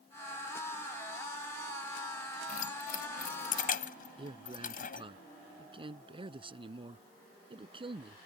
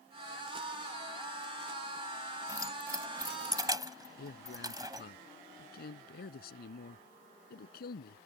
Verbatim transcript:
Dear Grandpapa, I can't bear this anymore. It'll kill me.